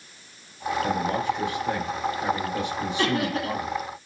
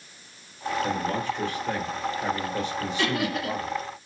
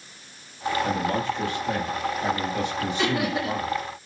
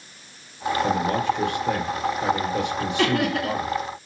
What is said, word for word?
And watch for strength, having thus consumed five.